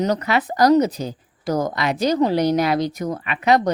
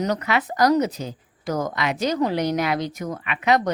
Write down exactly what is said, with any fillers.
નું ખાસ અંગ છે. તો આજે હું લઈને આવી છું આખા